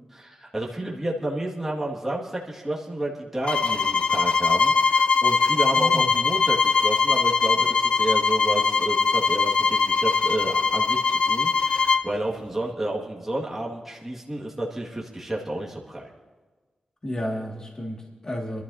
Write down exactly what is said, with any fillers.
Also, viele Vietnamesen haben am Samstag geschlossen, weil die da ihren Tag haben. Und viele haben auch am Montag geschlossen, aber ich glaube, das ist eher so was, äh, das hat eher was mit dem Geschäft äh, an sich zu tun, weil auf den, Son äh, auf den Sonnabend schließen ist natürlich fürs Geschäft auch nicht so prall. Ja, das stimmt. Also,